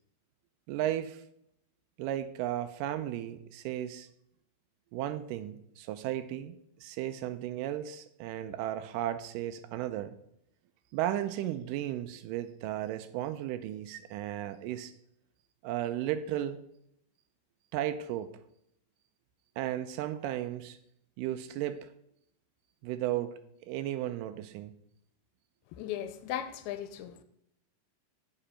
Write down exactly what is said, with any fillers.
Life, like a family, says one thing, society says something else, and our heart says another. Balancing dreams with uh, responsibilities uh, is a literal tightrope, and sometimes you slip without anyone noticing. Yes, that's very true.